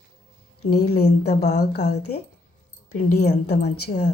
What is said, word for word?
నీళ్ళు ఎంత బాగా కాగితే పిండి అంత మంచిగా